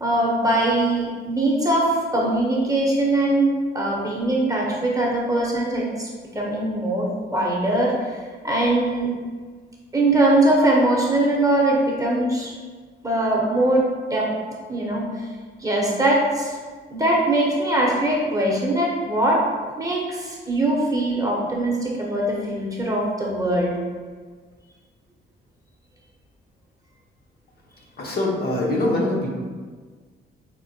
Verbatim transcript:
Uh, by means of communication and uh, being in touch with other persons, it's becoming more wider. And in terms of emotional and all, it becomes uh, more depth, you know. Yes, that's that makes me ask you a question, that what makes you feel optimistic about the future of the world? So, uh, you know, when we